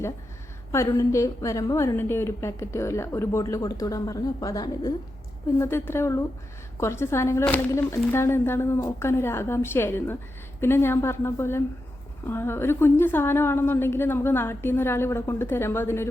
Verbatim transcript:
വരുണിൻ്റെ വരുമ്പോൾ വരുണിൻ്റെ ഒരു പാക്കറ്റ് അല്ല ഒരു ബോട്ടിൽ കൊടുത്തു വിടാൻ പറഞ്ഞു. അപ്പോൾ അതാണിത്. അപ്പോൾ ഇന്നത്തെ ഇത്രയേ ഉള്ളൂ. കുറച്ച് സാധനങ്ങളേ ഉള്ളെങ്കിലും എന്താണ് എന്താണെന്ന് നോക്കാനൊരു ആകാംക്ഷയായിരുന്നു. പിന്നെ ഞാൻ പറഞ്ഞ പോലെ ഒരു കുഞ്ഞു സാധനമാണെന്നുണ്ടെങ്കിൽ നമുക്ക് നാട്ടിൽ നിന്ന് ഒരാൾ ഇവിടെ കൊണ്ട് തരുമ്പോൾ അതിനൊരു